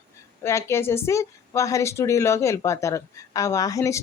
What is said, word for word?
ఎక్కేసేసి వాహిని స్టూడియోలోకి వెళ్ళిపోతారు. ఆ వాహిని